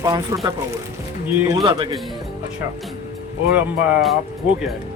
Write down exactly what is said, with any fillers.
पाँच सौ रुपये पाव है, ये दो हज़ार रुपये के जी है। अच्छा, और हम आप वो क्या है?